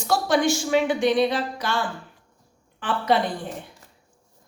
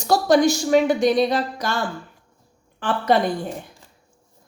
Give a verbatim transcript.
उसको पनिशमेंट देने का काम आपका नहीं है।